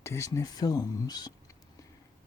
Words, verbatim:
Disney films